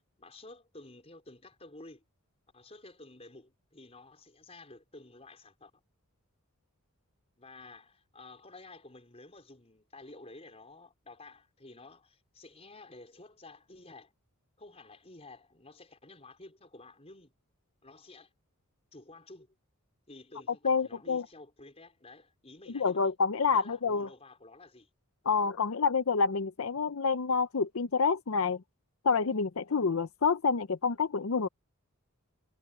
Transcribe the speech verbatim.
Bạn search từng theo từng category, uh, search theo từng đề mục thì nó sẽ ra được từng loại sản phẩm. Và uh, con a i của mình nếu mà dùng tài liệu đấy để nó đào tạo thì nó sẽ đề xuất ra y hệt, không hẳn là y hệt, nó sẽ cá nhân hóa thêm theo của bạn nhưng nó sẽ chủ quan chung. Thì từng okay, nó okay. đi theo printf đấy, ý mình hiểu rồi, có nghĩa là bây giờ đầu vào của nó là gì? Ờ, có nghĩa là bây giờ là mình sẽ lên uh, thử Pinterest này, sau đấy thì mình sẽ thử search xem những cái phong cách của những người nổi